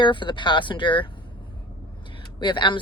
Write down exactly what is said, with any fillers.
for the passenger. We have Amazon